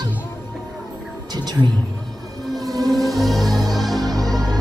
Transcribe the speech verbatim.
to dream.